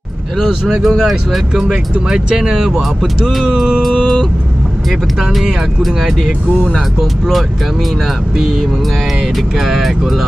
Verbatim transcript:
Hello, Assalamualaikum guys, welcome back to my channel. Buat apa tu? Okay, petang ni aku dengan adik aku nak komplot. Kami nak pergi mengai dekat kolam